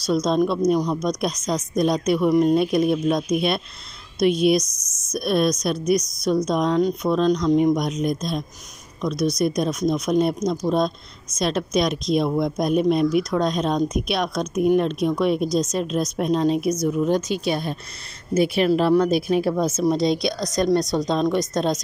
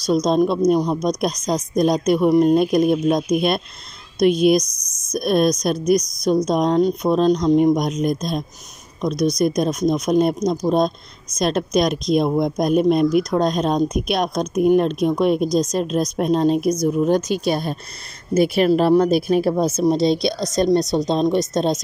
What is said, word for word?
सुल्तान को अपनी मोहब्बत का एहसास दिलाते हुए मिलने के लिए बुलाती है तो ये सर्दी सुल्तान फ़ौरन हमीम भर लेता है। और दूसरी तरफ नौफल ने अपना पूरा सेटअप तैयार किया हुआ है। पहले मैं भी थोड़ा हैरान थी कि आखिर तीन लड़कियों को एक जैसे ड्रेस पहनाने की ज़रूरत ही क्या है। देखें, ड्रामा देखने के बाद समझ आई कि असल में सुल्तान को इस तरह से